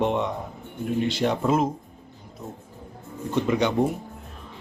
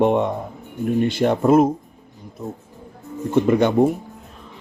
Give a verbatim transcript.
bahwa Indonesia perlu untuk ikut bergabung